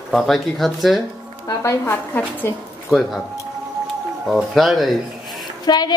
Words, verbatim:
পাপাই কি খাচ্ছে? পাপাই ভাত খাচ্ছে। কই ভাত? ও ফ্রাইড রাইস। ফ্রাইড